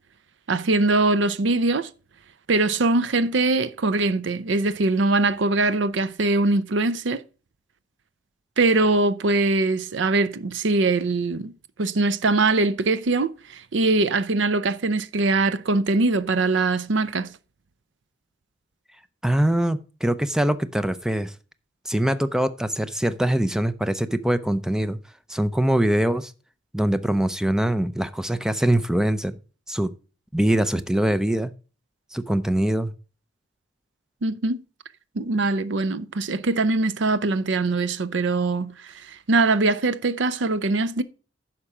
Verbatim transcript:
haciendo los vídeos, pero son gente corriente, es decir, no van a cobrar lo que hace un influencer, pero pues, a ver, sí, el, pues no está mal el precio y al final lo que hacen es crear contenido para las marcas. Ah, creo que sea a lo que te refieres. Sí me ha tocado hacer ciertas ediciones para ese tipo de contenido. Son como videos donde promocionan las cosas que hace el influencer, su vida, su estilo de vida, su contenido. Ujú. Vale, bueno, pues es que también me estaba planteando eso, pero nada, voy a hacerte caso a lo que me has dicho